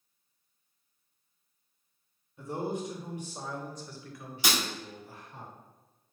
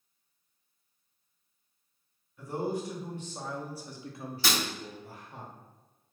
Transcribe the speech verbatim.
Those to whom silence has become treatable, aha.